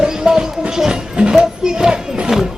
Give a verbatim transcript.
приймали участь в морській практиці.